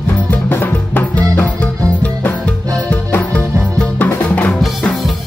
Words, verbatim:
(no speech)